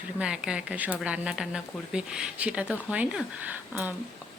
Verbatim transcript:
মা একা একা সব রান্না টান্না করবে সেটা তো হয় না।